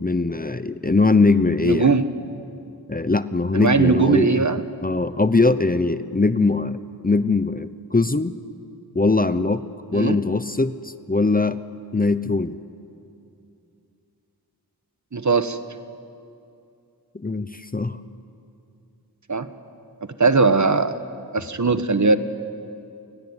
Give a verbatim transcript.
من آه، نوع النجم ايه يعني؟ نجوم. آه، لا، ما هو انواع نجم ما النجوم هو الايه بقى؟ آه، ابيض يعني، نجم نجم قزم، ولا عملاق، ولا امم متوسط، ولا نيتروني؟ متوسط. ماشي صح. صح. انا كنت عايز ابقى استرونوت، خلي بالك.